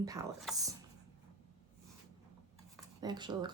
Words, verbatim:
palettes. They actually look